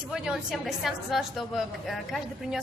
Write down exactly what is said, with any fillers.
Сегодня он всем гостям сказал, чтобы каждый принес